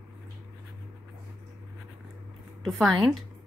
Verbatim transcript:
To find